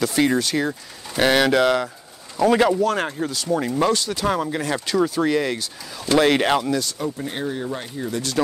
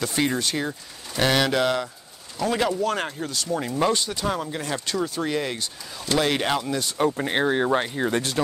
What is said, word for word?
the feeders here. And uh, only got one out here this morning. Most of the time I'm going to have two or three eggs laid out in this open area right here. They just don't